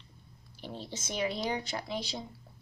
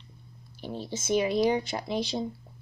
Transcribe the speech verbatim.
And you can see right here, Trap Nation.